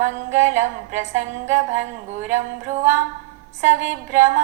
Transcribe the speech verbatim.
मंगलं प्रसंगभंगुरं भ्रुवां सविभ्रम